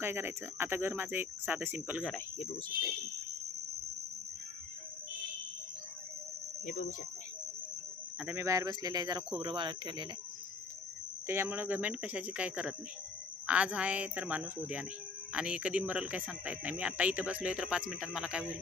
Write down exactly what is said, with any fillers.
काय करायचं, आता घर माझं एक साधं सिंपल घर आहे, हे बघू शकताय तुम्ही, हे बघू शकताय. आता मी बाहेर बसलेलं आहे, जरा खोबरं वाळत ठेवलेलं आहे, त्याच्यामुळं गव्हर्नमेंट कशाची काय करत नाही. आज आहे तर माणूस उद्या नाही, आणि कधी मरल काय सांगता येत नाही. मी आता इथं बसलोय तर पाच मिनिटात मला काय होईल